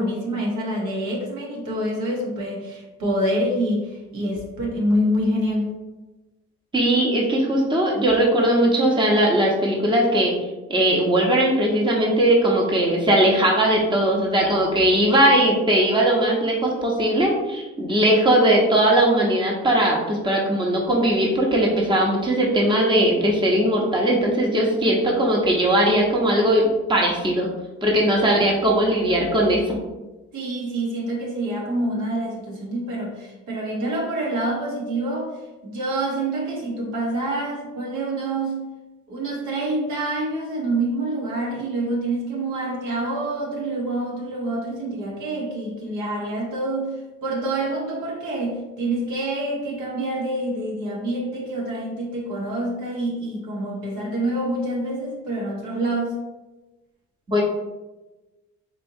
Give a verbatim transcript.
buenísima esa, la de X-Men y todo eso de superpoderes y, y es pues, muy, muy genial. Sí, es que justo yo recuerdo mucho, o sea, la- las películas que eh, Wolverine precisamente como que se alejaba de todos, o sea, como que iba y se iba lo más lejos posible, lejos de toda la humanidad para, pues para como no convivir porque le pesaba mucho ese tema de, de ser inmortal, entonces yo siento como que yo haría como algo parecido, porque no sabría cómo lidiar con eso. Sí, sí, siento que sería como una de las situaciones, pero, pero viéndolo por el lado positivo, yo siento que si tú pasas, ponle unos, unos treinta años en un mismo lugar y luego tienes que mudarte a otro y luego a otro y luego a otro, sentiría que, que, que viajarías todo, por todo el mundo porque tienes que, que cambiar de, de, de ambiente, que otra gente te conozca y, y como empezar de nuevo muchas veces, pero en otros lados.